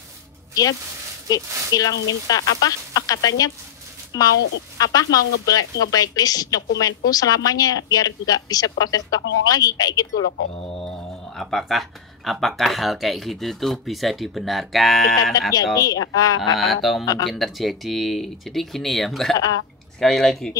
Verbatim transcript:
dia bi- bilang minta apa katanya mau apa mau nge- nge-blacklist dokumenku selamanya biar nggak bisa proses ke Hongkong lagi kayak gitu loh kok. Oh, apakah apakah hal kayak gitu tuh bisa dibenarkan bisa terjadi, atau uh, uh, uh, atau uh, mungkin uh, terjadi? Jadi gini ya Mbak. Uh, uh, Sekali lagi,